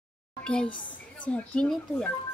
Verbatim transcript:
Guys, jadi nih tuh ya,